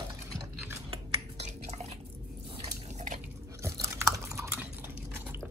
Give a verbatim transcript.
(no speech)